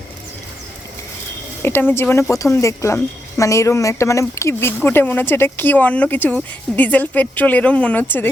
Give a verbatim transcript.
এটা আমি জীবনে প্রথম দেখলাম, মানে এরম একটা, মানে কি বিদ্যুটে মনে হচ্ছে এটা কি অন্য কিছু ডিজেল পেট্রোল এরম মনে হচ্ছে।